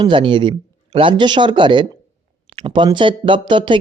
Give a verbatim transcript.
জানিয়ে দিই। রাজ্য সরকারের পঞ্চায়েত দপ্তর থেকে